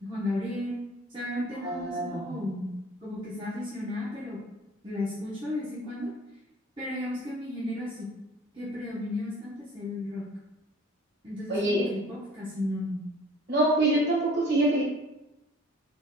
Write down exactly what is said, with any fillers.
Juan Gabriel, o sea, obviamente no, no soy Oh, como, como que sea aficionada, pero la escucho de vez en cuando. Pero digamos que mi género así que predomina bastante es el rock. Entonces como que el oye, pop casi no. no, pues yo tampoco, fíjate,